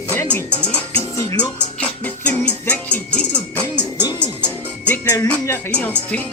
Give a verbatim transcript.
Puis c'est l'eau que je me suis mise à crier comme une fille. Dès que la lumière est entrée